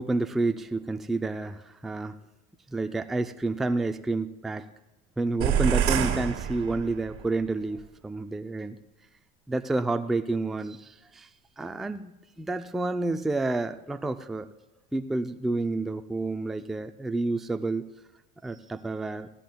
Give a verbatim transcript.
Open the fridge, you can see the uh, like a ice cream, family ice cream pack. When you open that one, you can see only the coriander leaf from there, and that's a heartbreaking one. And that one is a lot of uh, people doing in the home, like a reusable uh, Tupperware.